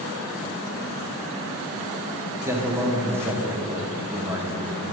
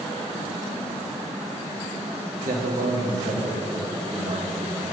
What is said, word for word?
Quero agora